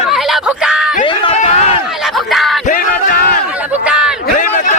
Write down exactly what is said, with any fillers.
भुगतान